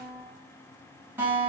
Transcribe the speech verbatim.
(no speech)